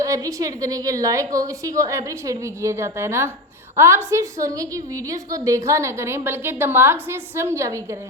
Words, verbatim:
Appreciate करने के लायक हो इसी को अप्रिशिएट भी किया जाता है ना। आप सिर्फ सुनिए कि वीडियोस को देखा ना करें बल्कि दिमाग से समझा भी करें।